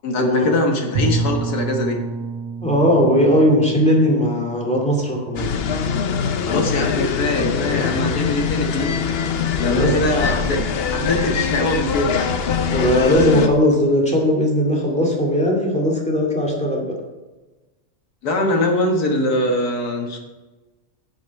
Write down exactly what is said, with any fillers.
ده انت كده مش هتعيش خالص الاجازه دي. اه، واي اي وماشين ليرنينج مع رواد مصر الرقمية. خلاص يا عم، كفايه كفايه يا عم، هتعمل ايه تاني فيه؟ ده بس ده هت- هتنتج شقاوة من كده. ولازم اخلص دول ان شاء الله باذن الله اخلصهم، يعني خلاص كده اطلع اشتغل بقى. لا انا ناوي انزل، آه،